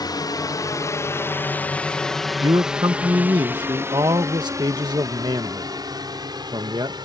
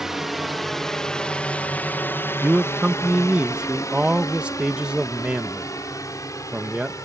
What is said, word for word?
You accompany me through all the stages of manhood, from the